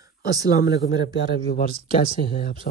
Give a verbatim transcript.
अस्सलाम वालेकुम मेरे प्यारे व्यूवर्स, कैसे हैं आप सब।